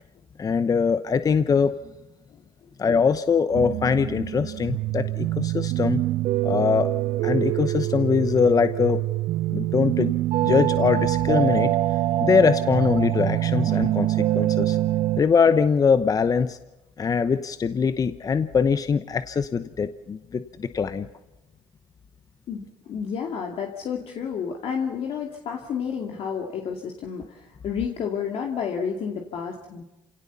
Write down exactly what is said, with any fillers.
And uh, I think uh, I also uh, find it interesting that ecosystem uh, and ecosystem is uh, like uh, don't judge or discriminate. They respond only to actions and consequences, rewarding uh, balance uh, with stability and punishing excess with de- with decline. Yeah, that's so true. And you know, it's fascinating how ecosystem recover not by erasing the past,